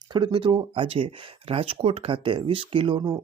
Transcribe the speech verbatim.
ખેડૂત મિત્રો, આજે રાજકોટ ખાતે વીસ કિલોનો